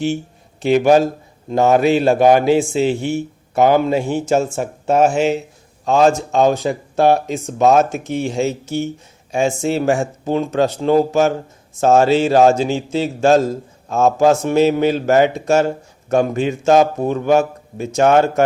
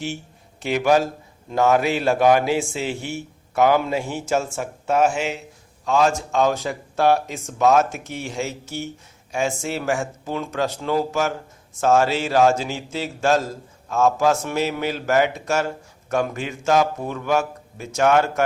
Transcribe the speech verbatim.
कि केवल नारे लगाने से ही काम नहीं चल सकता है। आज आवश्यकता इस बात की है कि ऐसे महत्वपूर्ण प्रश्नों पर सारे राजनीतिक दल आपस में मिल बैठकर गंभीरतापूर्वक विचार कर